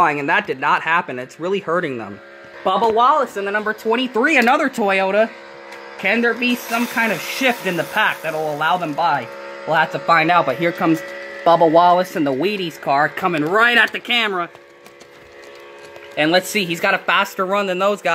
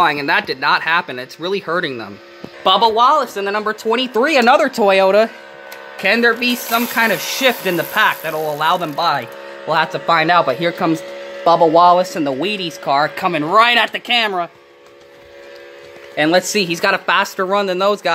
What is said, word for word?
And that did not happen. It's really hurting them. Bubba Wallace in the number twenty-three, another Toyota. Can there be some kind of shift in the pack that'll allow them by? We'll have to find out, but here comes Bubba Wallace in the Wheaties car, coming right at the camera. And let's see, he's got a faster run than those guys.